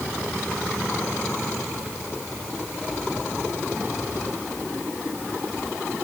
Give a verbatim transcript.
(no speech)